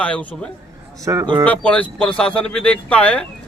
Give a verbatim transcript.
है उसमें सर, उस पर प्रशासन भी देखता है।